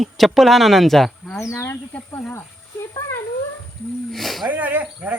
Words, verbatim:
चप्पल हा नानांचा चप्पल हा